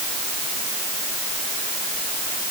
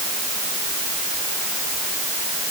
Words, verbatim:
(no speech)